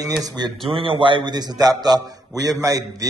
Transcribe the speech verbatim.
This, we are doing away with this adapter. We have made this